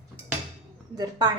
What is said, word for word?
जर पाणी